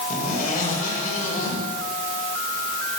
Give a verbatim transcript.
(no speech)